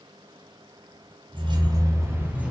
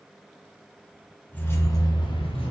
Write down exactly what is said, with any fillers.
(no speech)